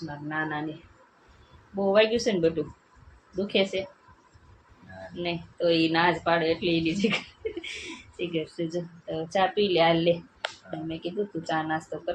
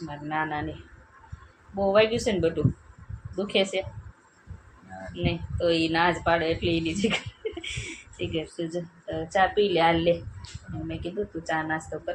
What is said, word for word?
મારા નાનાની બહુ વાગ્યું છે ને બધું દુખે છે ને તો એ ના જ પાડે એટલે એની જગ્યાએ સિગરેટ જો ચા પી લે હાલ લે મેં કીધું તું ચા નાસ્તો કર